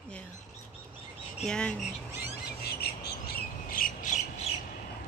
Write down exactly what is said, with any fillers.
Yeah. Yan.